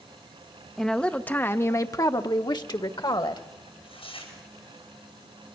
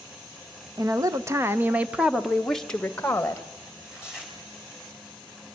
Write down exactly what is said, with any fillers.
In a little time you may probably wish to recall it.